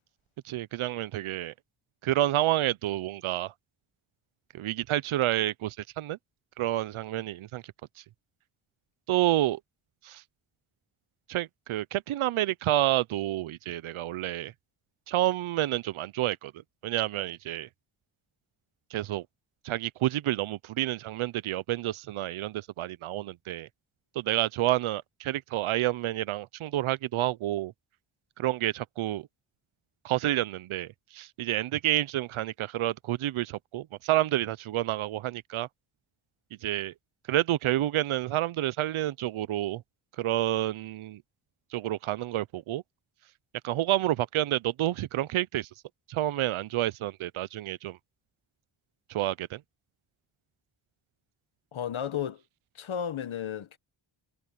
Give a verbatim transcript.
그치, 그 장면 되게 그런 상황에도 뭔가 그 위기 탈출할 곳을 찾는 그런 장면이 인상 깊었지. 또, 최, 그 캡틴 아메리카도 이제 내가 원래 처음에는 좀 안 좋아했거든. 왜냐하면 이제 계속 자기 고집을 너무 부리는 장면들이 어벤져스나 이런 데서 많이 나오는데 또 내가 좋아하는 캐릭터 아이언맨이랑 충돌하기도 하고 그런 게 자꾸 거슬렸는데 이제 엔드게임쯤 가니까 그런 고집을 접고 막 사람들이 다 죽어나가고 하니까 이제 그래도 결국에는 사람들을 살리는 쪽으로 그런 쪽으로 가는 걸 보고 약간 호감으로 바뀌었는데 너도 혹시 그런 캐릭터 있었어? 처음엔 안 좋아했었는데 나중에 좀 좋아하게 된? 어, 나도 처음에는